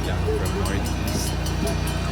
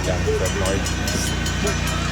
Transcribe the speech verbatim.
Coming from northeast.